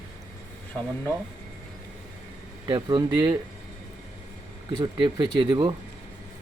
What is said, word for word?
সামান্য ট্যাপরন দিয়ে কিছু টেপ পেঁচিয়ে দেব।